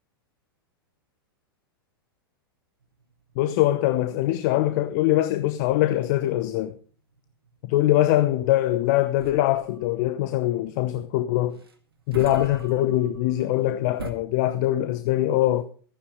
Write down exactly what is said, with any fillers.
بص، هو انت ما تسالنيش عنده كم، قول لي مثلا، بص هقول لك الاسئله تبقى ازاي. هتقول لي مثلا ده اللاعب ده بيلعب في الدوريات مثلا الخمسه الكبرى، بيلعب مثلا في الدوري الانجليزي، اقول لك لا. بيلعب في الدوري الاسباني، اه.